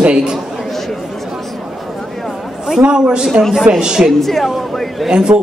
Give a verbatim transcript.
Week. Flowers and fashion. En